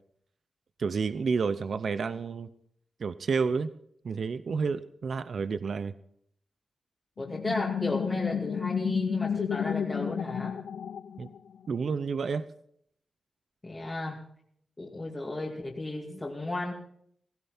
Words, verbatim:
Kiểu gì cũng đi rồi, chẳng qua mày đang, kiểu, trêu ấy, mình thấy cũng hơi lạ ở điểm này. Ủa thế tức là kiểu hôm nay là thứ hai đi nhưng mà chưa nói là lần đầu luôn hả? Đúng luôn như vậy á. Thế à? Ôi dồi ôi, thế thì sống ngoan.